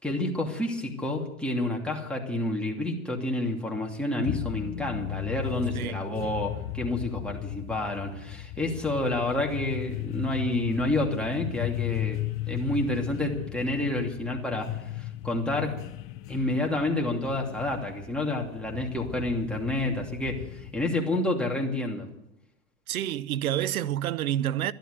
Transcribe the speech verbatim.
que el disco físico tiene una caja, tiene un librito, tiene la información. A mí eso me encanta, leer dónde sí. se grabó, qué músicos participaron. Eso la verdad que no hay, no hay otra, ¿eh? que hay que es muy interesante tener el original para contar inmediatamente con toda esa data, que si no la, la tenés que buscar en internet, así que en ese punto te reentiendo. Sí, y que a veces buscando en internet